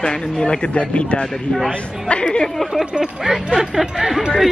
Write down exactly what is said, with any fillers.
Abandoned me like the deadbeat dad that he is.